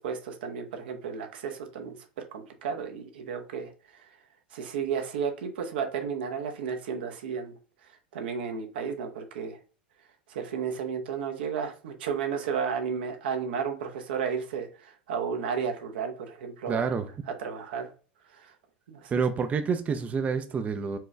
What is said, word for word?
puestos también, por ejemplo, el acceso también es súper complicado y, y veo que si sigue así aquí, pues va a terminar a la final siendo así en, también en mi país, ¿no? Porque si el financiamiento no llega, mucho menos se va a, anime, a animar un profesor a irse a un área rural, por ejemplo, claro. a trabajar. No sé. Pero ¿por qué crees que suceda esto de lo